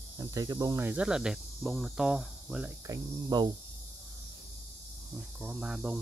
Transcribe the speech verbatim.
Em thấy cái bông này rất là đẹp, bông nó to với lại cánh bầu, có ba bông.